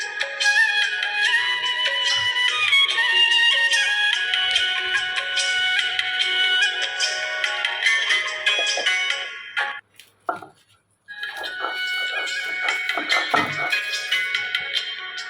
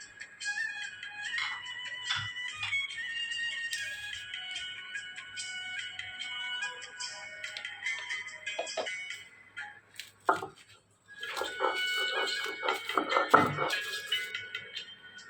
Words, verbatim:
(no speech)